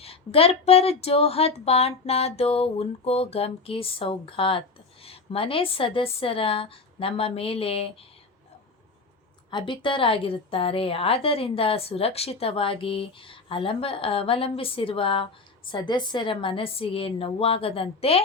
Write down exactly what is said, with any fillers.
घर पर जोहद बांटना दो उनको गम की सौगात. ಮನೆ ಸದಸ್ಯರ ನಮ್ಮ ಮೇಲೆ ಅಭಿತರಾಗಿರುತ್ತಾರೆ. ಆದ್ದರಿಂದ ಸುರಕ್ಷಿತವಾಗಿ ಅಲಂಬ ಅವಲಂಬಿಸಿರುವ ಸದಸ್ಯರ ಮನಸ್ಸಿಗೆ ನೋವಾಗದಂತೆ